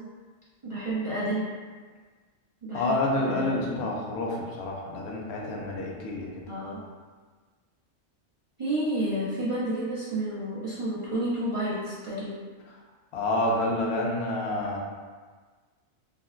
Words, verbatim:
باحب أديل، باحب آه أديل أديل صوتها خرافي بصراحة، الأغاني بتاعتها ملائكية كده. آه. في في band كده اسمه اسمه twenty two pilots تقريبًا. آه ده اللي غنى